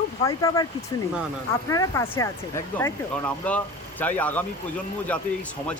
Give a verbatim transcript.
ভয় পাবার কিছু নেই, আপনারা পাশে আছেন, একদম। কারণ আমরা চাই আগামী প্রজন্ম যাতে এই সমাজ